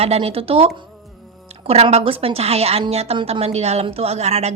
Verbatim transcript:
Dan itu tuh kurang bagus pencahayaannya teman-teman, di dalam tuh agak rada